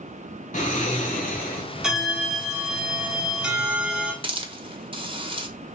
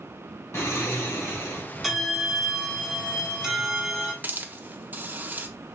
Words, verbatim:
(no speech)